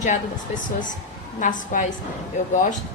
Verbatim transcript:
das pessoas nas quais eu gosto.